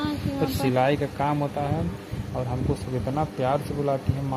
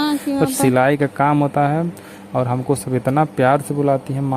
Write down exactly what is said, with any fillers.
तो सिलाई का काम होता है और हमको सब इतना प्यार से बुलाती है।